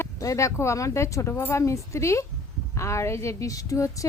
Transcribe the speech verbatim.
তো এই দেখো আমাদের ছোট বাবা মিস্ত্রি আর এই যে বৃষ্টি হচ্ছে